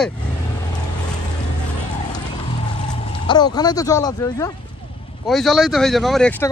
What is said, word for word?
আরে ওখানেই তো জল আছে, ওই যে ওই জলেই তো হয়ে যাবে, আবার এক্সট্রা